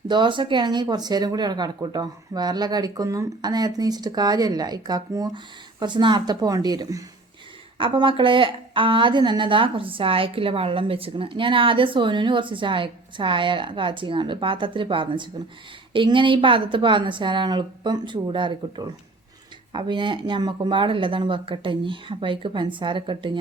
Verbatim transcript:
ദോശയൊക്കെ ആണെങ്കിൽ കുറച്ച് നേരം കൂടി അവിടെ കിടക്കും കേട്ടോ. വേറെ കടിക്കൊന്നും ആ നേരത്തെ നീച്ചിട്ട് കാര്യമല്ല, ഇക്കാക്കും കുറച്ച് നേരത്തെ പോകേണ്ടി വരും. അപ്പോൾ മക്കളെ ആദ്യം തന്നെ ഇതാ കുറച്ച് ചായക്കുള്ള വെള്ളം വെച്ചിക്കണം. ഞാൻ ആദ്യം സോനുവിന് കുറച്ച് ചായ ചായ കാച്ചിങ്ങാണ്ട് പാത്രത്തിൽ പാർന്ന് വെച്ചിരിക്കണം. ഇങ്ങനെ ഈ പാത്രത്തിൽ പാർന്ന് വെച്ചാലാണ് എളുപ്പം ചൂടാറി കിട്ടുള്ളൂ. അപ്പോൾ പിന്നെ ഞമ്മക്കും പാടുള്ളതാണ് വെക്കട്ടെ ഇനി. അപ്പോൾ അതിക്ക് പഞ്ചസാരൊക്കെ ഇട്ട്